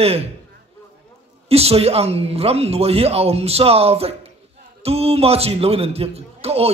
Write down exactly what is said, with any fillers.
isoi ang ram nuai hi aom sa vek tu ma chin loin an tiak ka